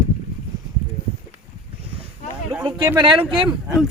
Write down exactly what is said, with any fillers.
ลุงลุงจิมไปไหนลุงจิม